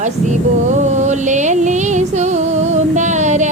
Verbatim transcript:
हसी बोलेली सुंदर